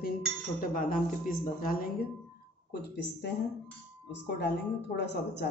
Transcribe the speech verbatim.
तीन छोटे बादाम के पीस बचा लेंगे, कुछ पिस्ते हैं उसको डालेंगे, थोड़ा सा बचा